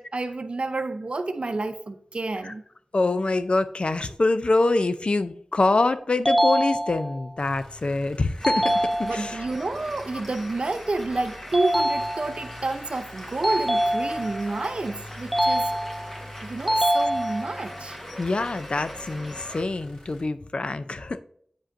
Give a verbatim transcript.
I would never work in my life again. Oh my god, careful, bro. If you caught by the police, then that's it. But you know, they melted like two hundred thirty tons of gold in three nights, which is, you know, so much. Yeah, that's insane, to be frank.